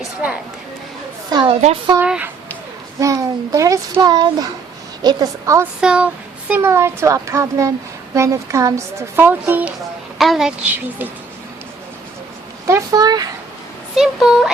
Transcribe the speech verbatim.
It's flood. So therefore, when there is flood, it is also similar to a problem when it comes to faulty electricity. Therefore, simple